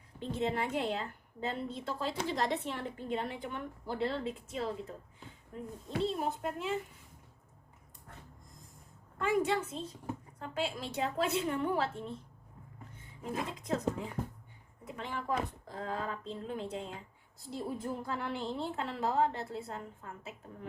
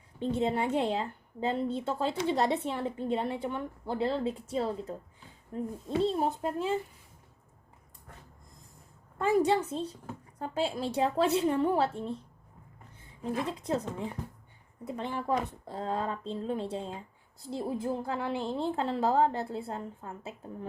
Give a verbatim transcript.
pinggiran aja ya. Dan di toko itu juga ada sih yang ada pinggirannya, cuman modelnya lebih kecil gitu. Ini mousepadnya panjang sih, sampai meja aku aja nggak muat ini. Mejanya kecil soalnya. Nanti paling aku harus uh, rapiin dulu mejanya. Terus di ujung kanannya ini, kanan bawah ada tulisan Fantech teman-teman.